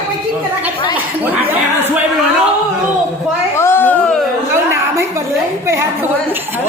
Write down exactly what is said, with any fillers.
ไปกินกันแล้วกันคนเดียวช่วยไปหน่อยเนาะลูกควายเอาหนาไม่กว่าเลยไปหาคน